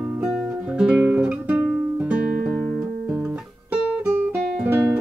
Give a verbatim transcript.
(no speech)